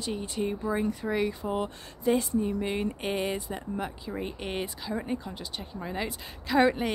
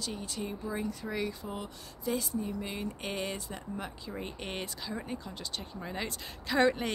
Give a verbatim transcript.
to bring through for this new moon is that Mercury is currently, I'm just checking my notes, currently